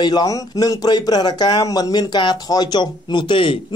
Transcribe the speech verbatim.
long nâng prey preraca mình miên ca thoi cho nụ tê